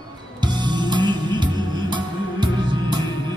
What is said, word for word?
(no speech)